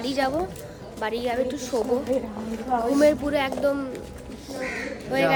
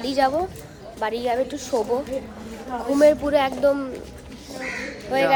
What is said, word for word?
বাড়ি যাবো, বাড়ি যাবে একটু শোবো, ঘুমের পুরো একদম হয়ে গেছে।